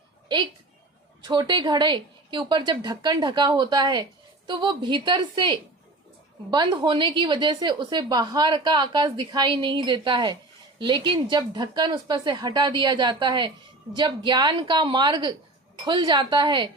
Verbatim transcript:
एक छोटे घड़े के ऊपर जब ढक्कन ढका होता है तो वो भीतर से बंद होने की वजह से उसे बाहर का आकाश दिखाई नहीं देता है, लेकिन जब ढक्कन उस पर से हटा दिया जाता है, जब ज्ञान का मार्ग खुल जाता है